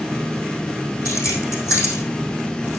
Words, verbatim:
(no speech)